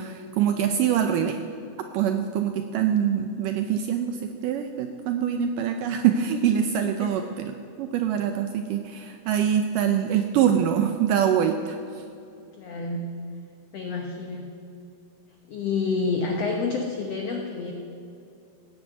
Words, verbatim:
como que ha sido al revés. Pues como que están beneficiándose ustedes cuando vienen para acá y les sale todo pero súper barato, así que ahí está el, el turno dado vuelta. Claro, me imagino. Y acá hay muchos chilenos que vienen.